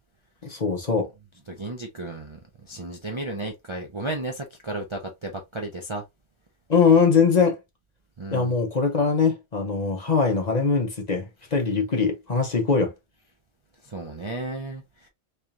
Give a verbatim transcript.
そうそちょっと銀次くん信じてみるね、一回。ごめんね、さっきから疑ってばっかりでさ。う。うんうん、全然。ういや、ん。もうこれからね、あのーハワイのハネムーンについて、二人でゆっくり話していこうよ。そうね。